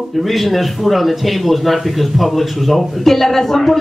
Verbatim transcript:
The reason there's food on the table is not because Publix was open. Que la razón por